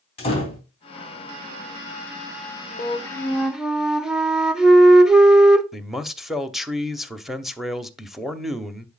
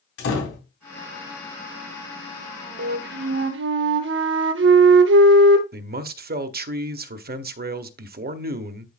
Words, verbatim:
They must fell trees for fence rails before noon